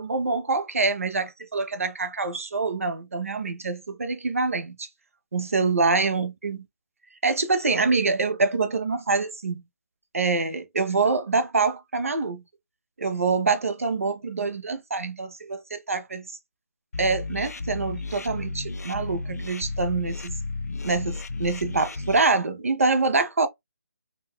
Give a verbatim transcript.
um bombom qualquer, mas já que você falou que é da Cacau Show, não, então realmente é super equivalente. Um celular e um. É tipo assim, amiga, eu, é porque eu tô numa fase assim. É, eu vou dar palco pra maluco. Eu vou bater o tambor pro doido dançar. Então, se você tá com esse, é, né, sendo totalmente maluca, acreditando nesses, nessas, nesse papo furado, então eu vou dar conta.